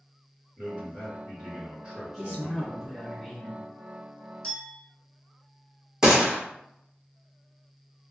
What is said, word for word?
He's smart on the other hand.